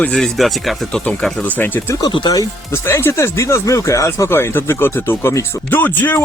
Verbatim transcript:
Jeżeli zbieracie kartę, to tą kartę dostaniecie tylko tutaj. Dostaniecie też Dino Zmyłkę, ale spokojnie, to tylko tytuł komiksu. Do dzieła!